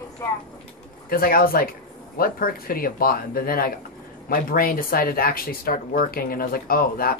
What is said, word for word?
Exactly. Because like I was like, what perks could he have bought? But then I, my brain decided to actually start working, and I was like, oh, that